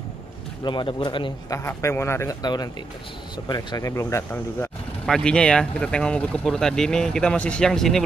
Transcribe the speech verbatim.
belum ada pergerakan nih. Entah apa yang mau narik nggak tahu nanti. Super Nexa-nya belum datang juga. Paginya ya, kita tengok mobil keburu tadi nih. Kita masih siang di sini.